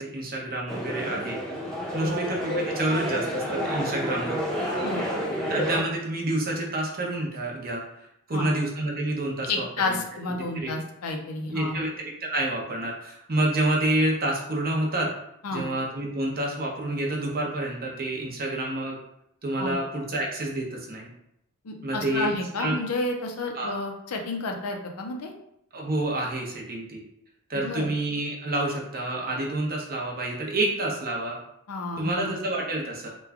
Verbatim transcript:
Instagram वगैरे आहे. गोष्टी तर तुम्ही त्याच्यावरच जास्त असतात Instagramवर. तर त्यामध्ये तुम्ही दिवसाचे तास ठरवून ठा घ्या. पूर्ण हां. दिवसामध्ये मी दोन तास एक वापरणार. तास किंवा दोन व्यतिरिक्त तास काहीतरी. हां. याच्या व्यतिरिक्त नाही वापरणार. मग जेव्हा ते तास पूर्ण होतात, हां. जेव्हा तुम्ही दोन तास वापरून घेता दुपारपर्यंत ते Instagram मग हो. तुम्हाला पुढचा ॲक्सेस देतच नाही. अं, मग ते असं आहे का? सरळ म्हणजे तसं हां. अ, सेटिंग करता येतं का मग ते? हो, आहे सेटिंग ती. तर बरं. तुम्ही लावू शकता. आधी दोन तास लावा पाहिजे तर एक तास लावा. हां, तुम्हाला हां. जसं वाटेल तसं.